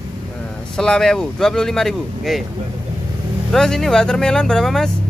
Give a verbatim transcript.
Nah, selawewu, dua puluh lima ribu. Oke. Terus ini watermelon berapa, Mas?